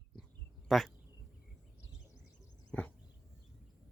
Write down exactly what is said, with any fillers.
ไป